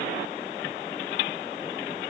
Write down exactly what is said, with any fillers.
(no speech)